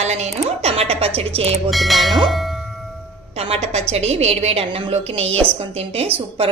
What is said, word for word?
అలా నేను టమాటా పచ్చడి చేయబోతున్నాను. టమాటా పచ్చడి వేడివేడి అన్నంలోకి నెయ్యి వేసుకొని తింటే సూపర్